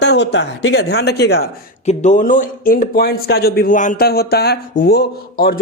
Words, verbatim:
विभवांतर होता है, ठीक है, ध्यान रखिएगा कि दोनों एंड पॉइंट्स का जो विभवांतर होता है वो और